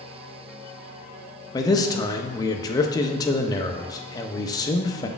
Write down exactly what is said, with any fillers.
By this time we had drifted into the Narrows, and we soon found